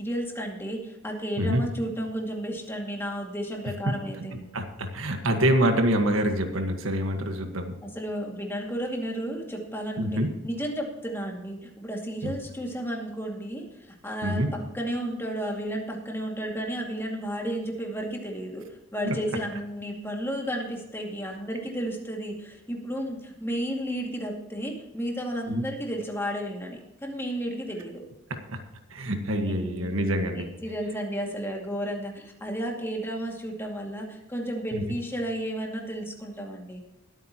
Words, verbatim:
Serials కంటే ఆ కే హుహు. డ్రామాస్ చూడటం కొంచెం బెస్ట్ అండి నా ఉద్దేశం ప్రకారం అయితే. అదే మాట మీ అమ్మగారికి జెప్పండి ఒకసారి ఏమంటారో చూద్దాం. అసలు వినను కూడా వినరు చెప్పాలనుకుంటే. హుహు. నిజం చెప్తున్నా అండి. ఇప్పుడు ఆ సీరియల్స్ చూసామనుకోండి ఆహ్, హుహు. పక్కనే ఉంటాడు. ఆ విలన్ పక్కనే ఉంటాడు. కానీ ఆ విలన్ వాడే అని చెప్పి ఎవ్వరికీ తెలీదు. వాడు చేసే అన్ని పనులు కనిపిస్తాయి. అందరికీ తెలుస్తది. ఇప్పుడు మెయిన్ లీడ్‌కి తప్పితే మిగతా హ్మ్. వాళ్ళందరికీ తెలుసు వాడే విలన్ అని. కానీ మెయిన్ లీడ్‌కి తెలీదు. అయ్యయ్యో! నిజంగానే. ఏం సీరియల్స్ అండి అసలు ఘోరంగా. అదే ఆ కే డ్రామాస్ చూడటం వల్ల కొంచెం హుహు. బెనిఫిషియల్ అయ్యేవన్నా తెలుసుకుంటామండి.